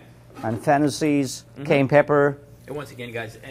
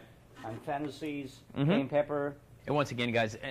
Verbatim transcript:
On Fantasies, mm-hmm. Cayenne Pepper. And once again, guys,